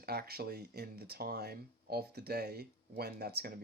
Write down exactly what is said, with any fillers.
actually in the time of the day when that's going to be